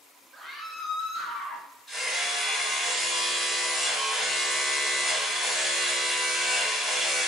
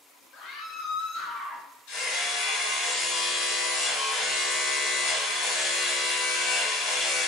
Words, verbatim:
(no speech)